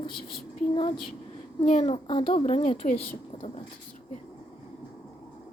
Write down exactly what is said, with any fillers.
się wspinać. Nie no, a dobra, nie, tu jest szybko, dobra, to zrobię.